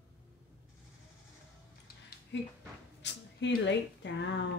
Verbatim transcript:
He, he laid down.